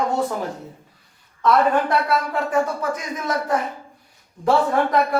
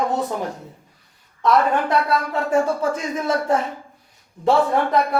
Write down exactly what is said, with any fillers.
वो समझिए, आठ घंटा काम करते हैं तो पच्चीस दिन लगता है, दस घंटा